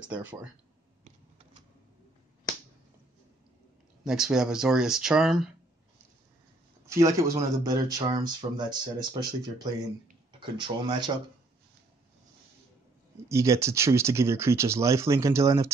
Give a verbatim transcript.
it's there for. Next we have Azorius Charm. I feel like it was one of the better charms from that set, especially if you're playing a control matchup. You get to choose to give your creatures lifelink until end of